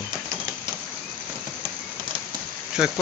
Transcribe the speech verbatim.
Cioè